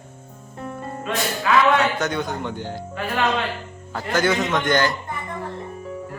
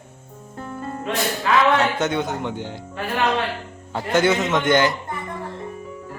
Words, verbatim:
आजचा दिवसच मध्ये आहे, आजचा दिवसच मध्ये आहे.